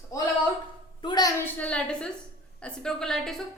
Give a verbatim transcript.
all about two dimensional lattices, reciprocal lattice of